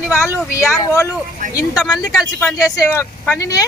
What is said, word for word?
వాళ్ళు విఆర్ఓలు ఇంతమంది కలిసి పనిచేసే పనిని